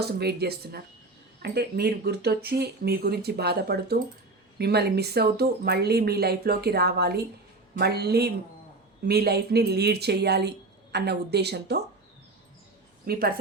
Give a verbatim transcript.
కోసం వెయిట్ చేస్తున్నారు. అంటే మీరు గుర్తొచ్చి మీ గురించి బాధపడుతూ మిమ్మల్ని మిస్ అవుతూ మళ్ళీ మీ లైఫ్లోకి రావాలి, మళ్ళీ మీ లైఫ్ని లీడ్ చేయాలి అన్న ఉద్దేశంతో మీ పర్సన్